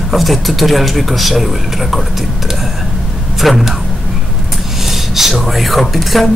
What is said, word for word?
of the tutorials because I will record it uh, from now. So I hope it helped.